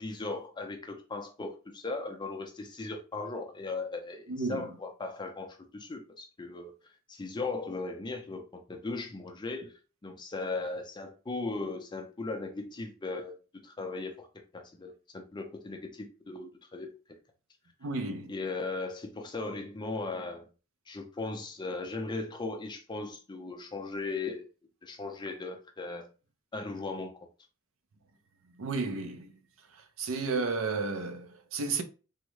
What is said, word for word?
dix heures avec le transport, tout ça, il va nous rester six heures par jour. Et, euh, et ça, on ne pourra pas faire grand-chose dessus parce que euh, six heures, tu vas revenir, tu vas prendre ta douche, manger. Donc, ça, c'est un peu, c'est un peu la négative euh, de travailler pour quelqu'un. C'est, c'est un peu le côté négatif de, de travailler pour quelqu'un. Oui. Et euh, c'est pour ça, honnêtement, euh, je pense, euh, j'aimerais trop et je pense de changer, de changer, d'être euh, à nouveau à mon compte. Oui, oui. C'est, euh, c'est, c'est